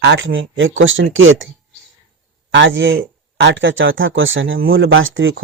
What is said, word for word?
आठ में एक क्वेश्चन किए थे। आज ये आठ का चौथा क्वेश्चन है, मूल वास्तविक